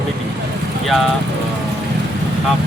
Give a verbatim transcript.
समिती या हा